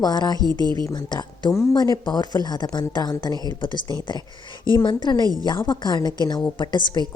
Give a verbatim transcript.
ವಾರಾಹಿ ದೇವಿ ಮಂತ್ರ ತುಂಬಾ ಪವರ್ಫುಲ್ ಆದ ಮಂತ್ರ ಅಂತಲೇ ಹೇಳ್ಬೋದು ಸ್ನೇಹಿತರೆ. ಈ ಮಂತ್ರನ ಯಾವ ಕಾರಣಕ್ಕೆ ನಾವು ಪಠಿಸಬೇಕು